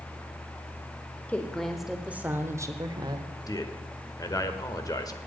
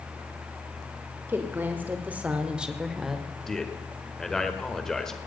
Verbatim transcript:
Kate glanced at the sun and shook her head. Did, and I apologize